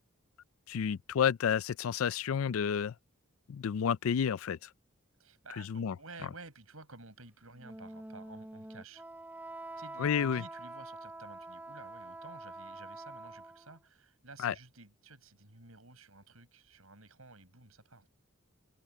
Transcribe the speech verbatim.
Tu toi, tu as cette sensation de de moins payer, en fait? Bah, Plus ou moins? ouais, Ouais. ouais et puis tu vois, comme on paye plus rien par par en en cash, tu sais, les Oui, les oui. billets, tu les vois sortir de ta main, tu dis: «Ouh là, ouais, autant j'avais j'avais ça, maintenant j'ai plus que ça». Là, c'est Ouais. juste des tu vois, c'est des numéros sur un truc, sur un écran et boum, ça part.